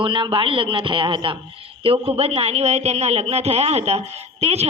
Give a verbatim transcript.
ના બાળ લગ્ન થયા હતા. તેઓ ખૂબ જ નાની વયે તેમના લગ્ન થયા હતા. તે